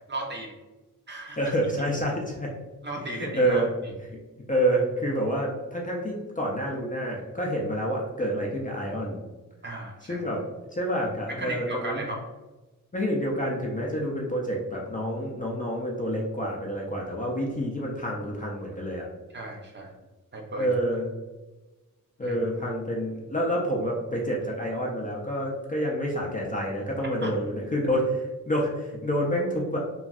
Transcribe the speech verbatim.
ล่อตีนเออใช่ใช่ใช่ล่อตีนกันเอออีกรอบหนึ่งเออคือแบบว่าทั้งทั้งที่ก่อนหน้าลูน่าก็เห็นมาแล้วว่าเกิดอะไรขึ้นกับไอออนอ่าใช่ซึ่งแบบใช่ป่ะกับเออเป็นคลิกเดียวกันเลยเนาะไม่ใช่หนึ่งเดียวกันถึงแม้จะดูเป็นโปรเจกต์แบบน้องน้องน้องเป็นตัวเล็กกว่าเป็นอะไรกว่าแต่ว่าวิธีที่มันพังคือพังเหมือนกันเลยอ่ะใช่ใช่ไฮเปอเอร์อยู่อเออพังเป็นแล้วแล้วผมแบบไปเจ็บจากไอออนมาแล้วก็ก็ยังไม่สาแก่ใจนะก็ต้องมาโดนอยู่เนี่ยคือโดนโดนโดนแม่งทุบอะ